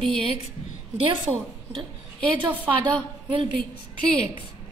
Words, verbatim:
three x. Therefore, the age of father will be three x.